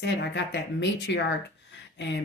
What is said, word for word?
said, I got that matriarch and